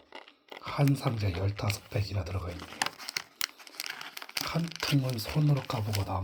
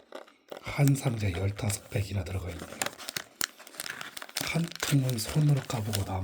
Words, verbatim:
한 상자에 열다섯 팩이나 들어가 있네요. 한 통을 손으로 까보고 나